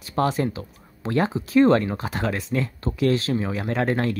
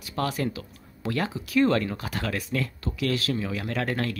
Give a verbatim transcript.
いちパーセント、もう約きゅうわりの方がですね、時計趣味をやめられない理